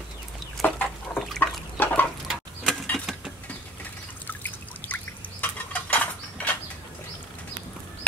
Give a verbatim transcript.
(no speech)